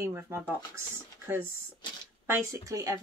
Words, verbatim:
with my box, because basically every